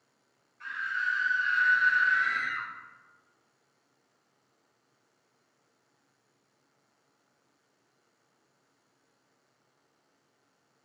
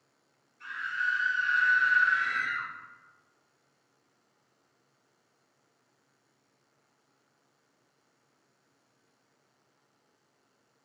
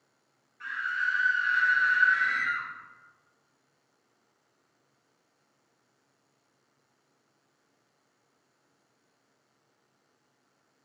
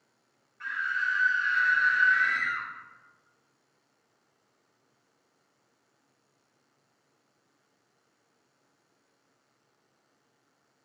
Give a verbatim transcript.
(no speech)